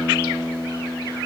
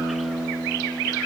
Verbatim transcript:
(no speech)